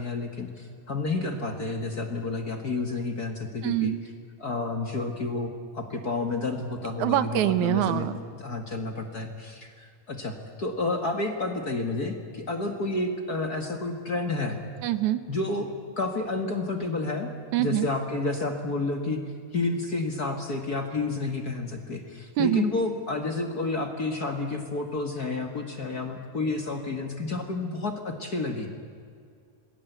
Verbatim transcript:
है, लेकिन हम नहीं कर पाते हैं। जैसे आपने बोला कि आप हील्स नहीं पहन सकते क्योंकि हुँ। अ, आई एम श्योर कि वो आपके पाँव में दर्द होता होगा क्योंकि वाक़ई बहुत में, लंबे समय हाँ। हाँ, चलना पड़ता है। अच्छा, तो अ, आप एक बात बताइए मुझे कि अगर कोई एक अ, ऐसा कोई ट्रेंड है, हुँ, हुँ। जो काफ़ी अनकम्फर्टेबल है, हुँ, जैसे हुँ। आपके जैसे आप बोल रहे हो कि हील्स के हिसाब से कि आप हील्स नहीं पहन सकते। हुँ, लेकिन हुँ। वो अ, जैसे कोई आपकी शादी के फ़ोटोज़ हैं या कुछ है या कोई ऐसा ओकेजन्स कि जहाँ पे वो बहुत अच्छे लगे।